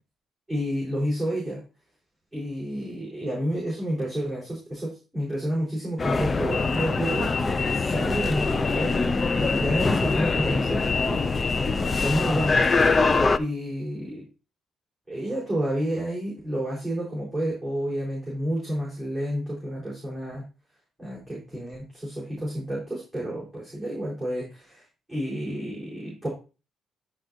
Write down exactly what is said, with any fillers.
y los hizo ella. Y y a mí me eso me impresiona, eso eso me impresiona muchísimo que ese programa haya podido salir en Internet y tener esa misma potencia. Es muy bonito. Y ella todavía ahí lo va haciendo como puede, obviamente mucho más lento que una persona, ah, que tiene sus ojitos intactos, pero, pues, ella igual puede. Y po